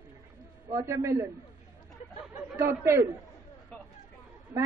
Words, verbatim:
watermelon, cocktail.